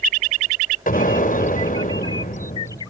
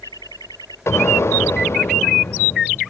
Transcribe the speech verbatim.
(no speech)